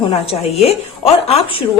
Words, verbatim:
होना चाहिए और आप शुरुआत